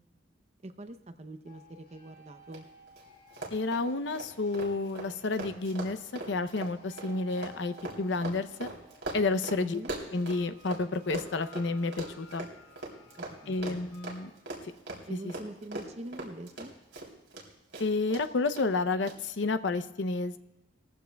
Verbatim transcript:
E qual è stata l'ultima serie che hai guardato? Era una sulla storia di Guinness, che alla fine è molto simile ai Peaky Blinders, ed è la storia G, quindi proprio per questo alla fine mi è piaciuta. Okay. Ehm, sì, sì, E sì, sì. l'ultimo film al cinema invece? Era quello sulla ragazzina palestinese